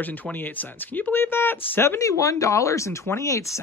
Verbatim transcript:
and twenty-eight cents. Can you believe that? seventy-one dollars and twenty-eight cents.